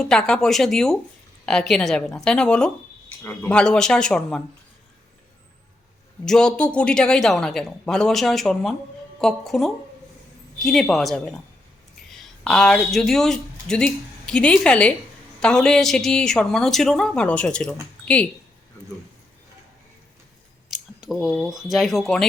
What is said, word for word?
টাকা পয়সা দিয়েও কেনা যাবে না, তাই না বলো? ভালোবাসা আর সম্মান যত কোটি টাকাই দাও না কেন, ভালোবাসা আর সম্মান কখনো কিনে পাওয়া যাবে না। আর যদিও যদি কিনেই ফেলে তাহলে সেটি সম্মানও ছিল না, ভালোবাসাও ছিল না। কি তো যাই হোক, অনেক